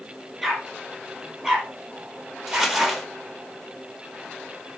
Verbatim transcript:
(no speech)